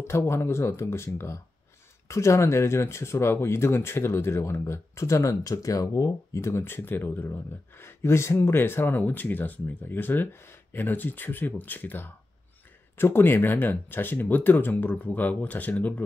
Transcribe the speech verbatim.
좋다고 하는 것은 어떤 것인가? 투자하는 에너지는 최소로 하고 이득은 최대로 얻으려고 하는 것. 투자는 적게 하고 이득은 최대로 얻으려고 하는 것. 이것이 생물의 살아가는 원칙이지 않습니까? 이것을 에너지 최소의 법칙이다. 조건이 애매하면 자신이 멋대로 정보를 부과하고 자신의 노력을